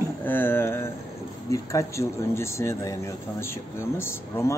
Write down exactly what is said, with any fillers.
Ee, birkaç yıl öncesine dayanıyor tanışıklığımız. Roman